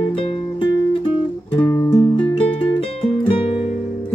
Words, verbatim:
(no speech)